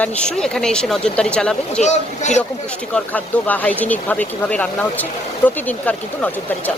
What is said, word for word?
নিশ্চয়ই এখানে এসে নজরদারি চালাবেন যে কীরকম পুষ্টিকর খাদ্য বা হাইজিনিকভাবে কীভাবে রান্না হচ্ছে, প্রতিদিনকার কিন্তু নজরদারি চালাবেন।